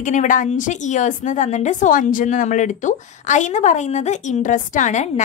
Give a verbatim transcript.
ഇവിടെ അഞ്ച് ഇയേഴ്സ് എന്ന് തന്നിട്ടുണ്ട്. സോ അഞ്ചെന്ന് നമ്മൾ എടുത്തു. ഐ എന്ന് പറയുന്നത് ഇൻട്രസ്റ്റ് ആണ്.